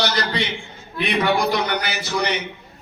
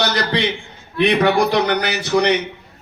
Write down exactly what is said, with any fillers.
అని చెప్పి ఈ ప్రభుత్వం నిర్ణయించుకుని